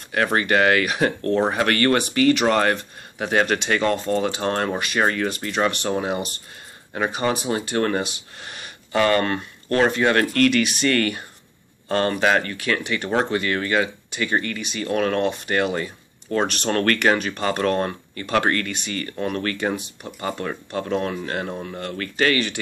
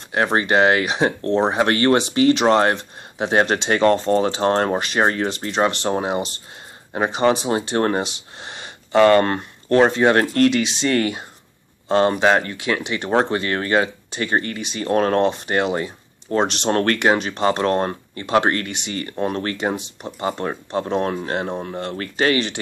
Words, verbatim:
every day, or have a U S B drive that they have to take off all the time, or share a U S B drive with someone else, and are constantly doing this. Um, or if you have an E D C um, that you can't take to work with you, you got to take your E D C on and off daily. Or just on the weekends you pop it on. You pop your E D C on the weekends, pop, pop, it, pop it on, and on uh, weekdays you take